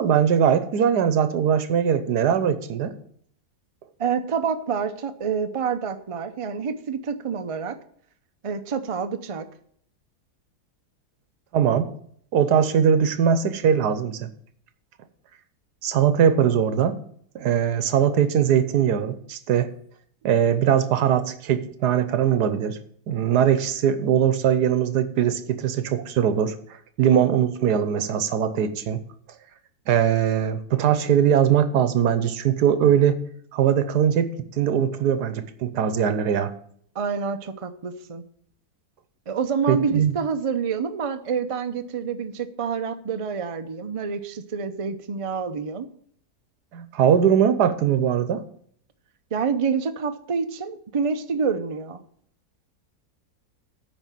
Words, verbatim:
Bence gayet güzel yani zaten uğraşmaya gerek. Neler var içinde? E, tabaklar, ça- e, bardaklar yani hepsi bir takım olarak. E, çatal, bıçak. Tamam. O tarz şeyleri düşünmezsek şey lazım bize. Salata yaparız orada. Ee, salata için zeytinyağı, işte e, biraz baharat, kekik, nane falan olabilir. Nar ekşisi olursa yanımızda birisi getirirse çok güzel olur. Limon unutmayalım mesela salata için. Ee, bu tarz şeyleri yazmak lazım bence. Çünkü o öyle havada kalınca hep gittiğinde unutuluyor bence piknik tarzı yerlere ya. Aynen çok haklısın. E, o zaman bir Peki. liste hazırlayalım. Ben evden getirilebilecek baharatları ayarlayayım. Nar ekşisi ve zeytinyağı alayım. Hava durumuna baktın mı bu arada? Yani gelecek hafta için güneşli görünüyor.